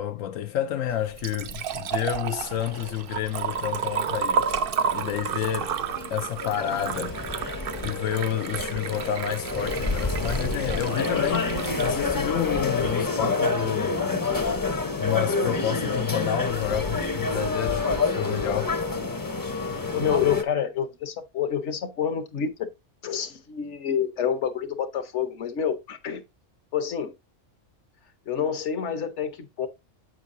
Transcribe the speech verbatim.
Eu botei fé também, acho que ver o Santos e o Grêmio lutando pela cair. E daí ver essa parada e ver os times voltar mais forte. Eu vi também, assisti uns papos, umas propostas do Ronaldo jogar com o time brasileiro, foi legal. Meu, eu, cara, eu vi essa porra, eu vi essa porra no Twitter e era um bagulho do Botafogo, mas, meu, assim, eu não sei mais até que ponto